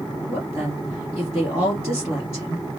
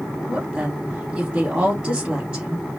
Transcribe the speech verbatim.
What then? If they all disliked him,